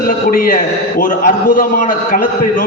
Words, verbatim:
செல்லக்கூடிய ஒரு அற்புதமான களத்தை